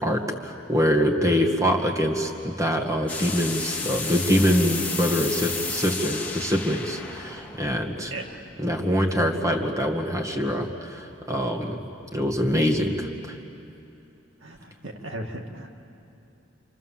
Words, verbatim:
arc where they fought against that uh, demon's, uh, the demon brother and sister, the siblings, and that whole entire fight with that one Hashira, um, it was amazing.